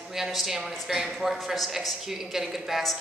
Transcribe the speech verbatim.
We understand when it's very important for us to execute and get a good basket.